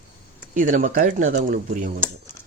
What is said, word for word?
இதை நம்ம கழட்டினா தான் உங்களுக்கு புரியும் கொஞ்சம்.